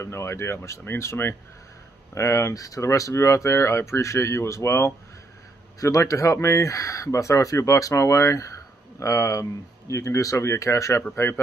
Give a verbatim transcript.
I have no idea how much that means to me. And to the rest of you out there, I appreciate you as well. If you'd like to help me by throwing a few bucks my way, um, you can do so via Cash App or PayPal.